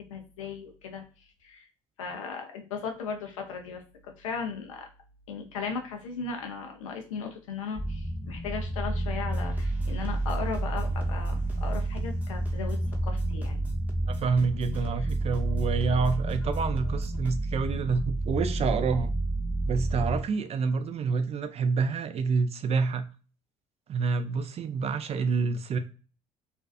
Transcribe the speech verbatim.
ازاي وكده. فاتبسطت برضو الفترة دي، بس كنت فعلا يعني كلامك حسسني ان انا ناقصني نقطة ان انا محتاجة اشتغل شوية على ان انا اقرا بقى، ابقى اقرا في حاجة ك- تزود ثقافتي يعني. افهمك جدا على فكره، ويعرف أي طبعا القصص المستكاوي دي ده وش هقراها. بس تعرفي انا برضو من الهوايات اللي انا بحبها السباحه. انا بصي بعشق السباحه